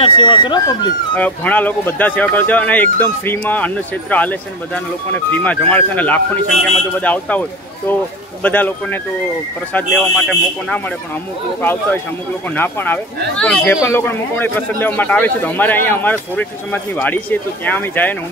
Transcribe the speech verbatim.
સેવા કરો પબ્લિક ઘણા લોકો બધા સેવા કરે છે અને એકદમ ફ્રીમાં અન્ન ક્ષેત્ર હાલે છે અને બધા લોકોને ફ્રીમાં જમાડે છે અને લાખોની સંખ્યામાં જો બધા આવતા હોય તો બધા લોકોને તો પ્રસાદ લેવા માટે મોકો ના મળે પણ અમુક લોકો આવતા હોય છે અમુક લોકો ના પણ આવે પણ જે પણ લોકોને મોકો મળે પ્રસાદ લેવા માટે આવે છે તો અમારે અહીંયા અમારા સોરેઠી સમાજની વાડી છે તો ત્યાં અમે જાય ને